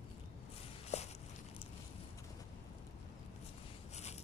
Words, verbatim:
(no speech)